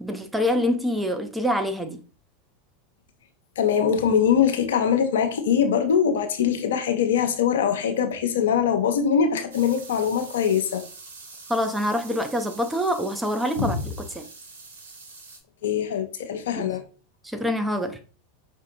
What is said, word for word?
بالطريقة اللي انتي قلتي لي عليها دي. تمام، وطمنيني الكيكة عملت معاكي ايه برضو، وابعتيلي كده حاجة ليها صور او حاجة، بحيث ان انا لو باظت مني ابقى خدت منك معلومة كويسة. خلاص انا هروح دلوقتي اظبطها وهصورها لك وابعتلك واتساب. ايه يا حبيبتي، الف هنا. شكرا يا هاجر.